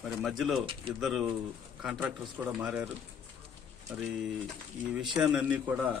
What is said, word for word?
మరి మధ్యలో ఇద్దరు కాంట్రాక్టర్స్ కూడా మారారు. మరి ఈ విషయాన్ని కూడా